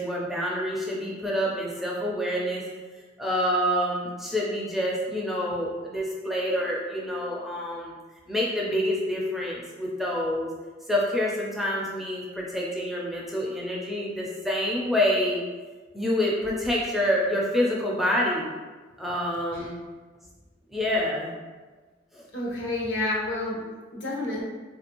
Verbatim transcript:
where boundaries should be put up and self-awareness um, should be just, you know, displayed or, you know, um, make the biggest difference with those. Self-care sometimes means protecting your mental energy the same way you would protect your, your physical body. Um, yeah. Okay, yeah, well, definitely.